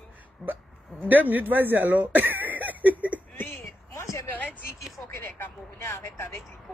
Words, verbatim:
Deux minutes, vas-y alors. Oui, moi j'aimerais dire qu'il faut que les Camerounais arrêtent avec l'hypocrisie.